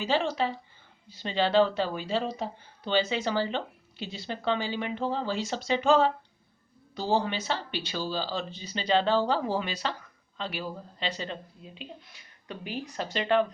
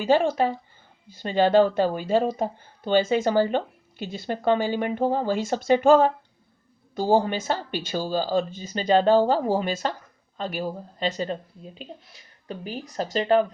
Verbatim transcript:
इधर होता, जिसमें ज़्यादा होता है वो इधर होता। तो ऐसे ही समझ लो कि जिसमें कम एलिमेंट होगा वही सबसेट होगा, तो वो हमेशा पीछे होगा, और जिसमें ज़्यादा होगा वो हमेशा आगे होगा। ऐसे रख दीजिए, ठीक है। तो बी सबसेट ऑफ